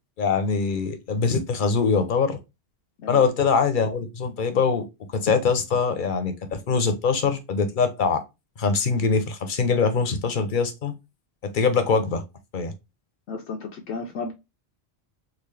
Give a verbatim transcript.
يعني لبستني خازوق يعتبر. فانا مم. قلت لها عادي انا بقول لك كل طيبه، و... وكانت ساعتها يا اسطى يعني كانت ألفين وستاشر، فاديت لها بتاع خمسين جنيه. في ال خمسين جنيه ألفين وستاشر دي يا اسطى كانت تجيب لك وجبه حرفيا. اصلا انت بتتكلم في مبلغ